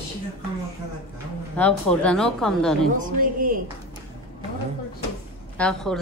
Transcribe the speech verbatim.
آب خوردن ها کم دارین. آب خوردن